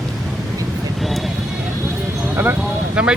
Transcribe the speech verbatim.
Ano, na may